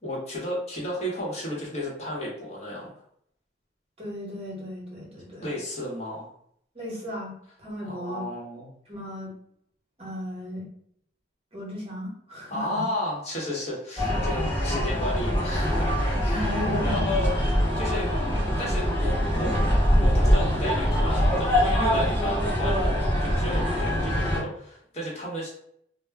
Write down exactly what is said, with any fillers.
我觉得提到 hip hop 是不是就是类似潘玮柏那样的，对对对对对对对，类似吗？类似啊，潘玮柏哦，什么呃，罗志祥，啊，是是是，这个时间管理嘛。然后就是，但是我我我不知道你在一个什么场合，我因为在你上，我不知道你就只有就是这个歌，但是他们